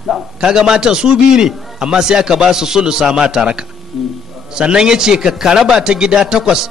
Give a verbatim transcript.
kaga matan su biyu ne amma sai aka ba su sulusa ma taraka sannan yace ka karaba ta gida takwas